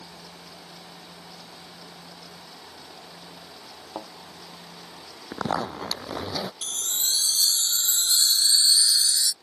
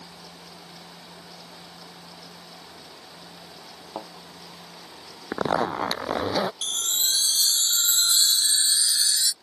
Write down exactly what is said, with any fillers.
(no speech)